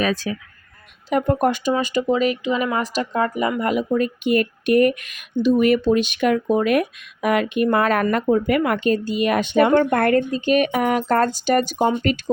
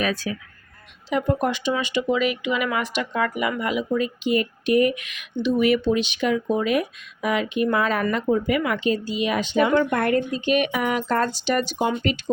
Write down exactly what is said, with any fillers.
গেছে। তারপর কষ্ট মষ্ট করে একটুখানি মাছটা কাটলাম, ভালো করে কেটে ধুয়ে পরিষ্কার করে আর কি মা রান্না করবে, মাকে দিয়ে আসলাম। তারপর বাইরের দিকে কাজ টাজ কমপ্লিট